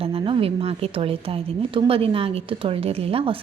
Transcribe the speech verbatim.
ನಾನು ವಿಮ್ ಹಾಕಿ ತೊಳಿತಾ ಇದ್ದೀನಿ. ತುಂಬ ದಿನ ಆಗಿತ್ತು ತೊಳೆದಿರಲಿಲ್ಲ. ಹೊಸ